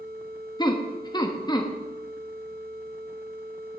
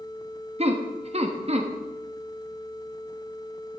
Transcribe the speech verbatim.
Hmm, hmm, hmm.